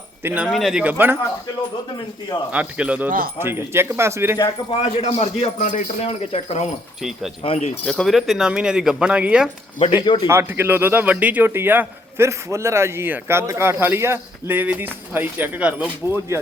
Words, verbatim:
ਤਿੰਨਾਂ ਮਹੀਨਿਆਂ ਦੀ ਗੱਭਣ ਅੱਠ ਕਿਲੋ ਦੁੱਧ ਮਿੰਤੀ ਵਾਲਾ ਅੱਠ ਕਿਲੋ ਦੁੱਧ ਠੀਕ ਹੈ ਚੈੱਕ ਪਾਸ ਵੀਰੇ ਚੈੱਕ ਪਾਸ ਜਿਹੜਾ ਮਰਜੀ ਆਪਣਾ ਟਰੈਕਟਰ ਲਿਆਉਣਗੇ ਚੈੱਕ ਕਰਾਉਣ ਠੀਕ ਆ ਜੀ ਹਾਂਜੀ ਦੇਖੋ ਵੀਰੇ ਤਿੰਨਾਂ ਮਹੀਨਿਆਂ ਦੀ ਗੱਭਣ ਆ ਗਈ ਆ ਵੱਡੀ ਝੋਟੀ ਅੱਠ ਕਿਲੋ ਦੁੱਧ ਆ ਵੱਡੀ ਝੋਟੀ ਆ ਫਿਰ ਫੁੱਲ ਰਾਜੀ ਆ ਕੱਦ ਕਾਠ ਵਾਲੀ ਆ ਲੇਵੇ ਦੀ ਸਫਾਈ ਚੈੱਕ ਕਰ ਲਓ ਬਹੁਤ